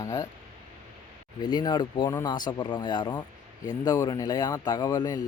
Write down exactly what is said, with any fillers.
வெளிநாடு போகணுன்னு ஆசைப்பட்றவங்க யாரும் எந்த ஒரு நிலையான தகவலும் இல்லை.